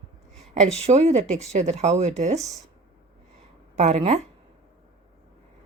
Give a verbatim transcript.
I'll show you the texture that how it is. பாருங்க.